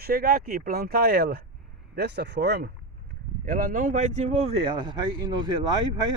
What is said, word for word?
chegar aqui, plantar ela dessa forma, ela não vai desenvolver, ela vai enovelar e vai